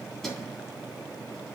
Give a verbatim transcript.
(no speech)